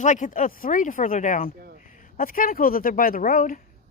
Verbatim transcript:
like a three to further down. Yeah. That's kind of cool that they're by the road.